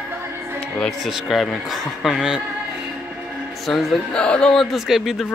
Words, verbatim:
Like, subscribe, and comment. Son's like, no, I don't want this guy to be the